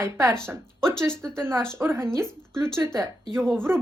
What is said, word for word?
Перше. Очистити наш організм, включити його в роботу.